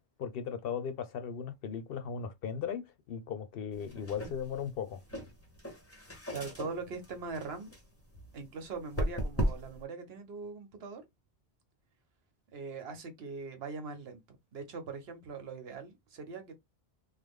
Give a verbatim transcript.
porque he tratado de pasar algunas películas a unos pendrives y como que igual se demora un poco. Claro, todo lo que es tema de RAM, e incluso memoria, como la memoria que tiene tu computador, eh, hace que vaya más lento. De hecho, por ejemplo, lo ideal sería que